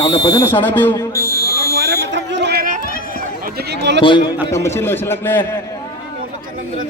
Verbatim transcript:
हमने भजन साड़ा भी कोई आता मशीन लो चलक ले